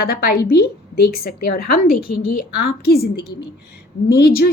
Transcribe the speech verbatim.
ज़्यादा पाइल भी देख सकते हैं। और हम देखेंगे आपकी ज़िंदगी में मेजर